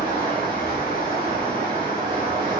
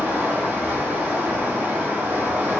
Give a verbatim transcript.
(no speech)